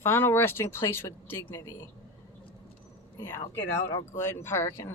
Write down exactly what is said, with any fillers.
Final resting place with dignity. Yeah, I'll get out. I'll go ahead and park and